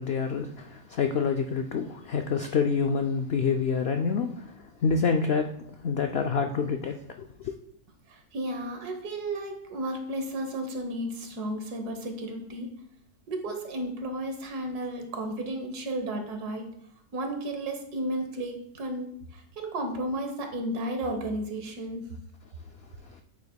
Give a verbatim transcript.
they are psychological too. Hackers study human behavior and you know design trap that are hard to detect. Yeah, I feel like workplaces also need strong cyber security because employees handle confidential data, right? One careless email click can, can compromise the entire organization.